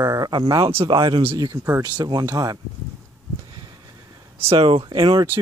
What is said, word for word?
are amounts of items that you can purchase at one time. So in order to